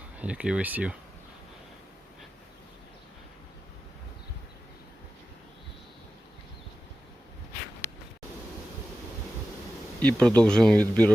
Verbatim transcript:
який висів. І продовжуємо відбір